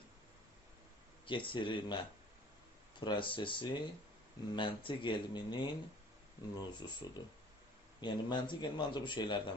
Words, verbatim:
getirmə prosesi məntiq elminin mövzusudur. Yəni, məntiq elmi ancaq bu şeylərdən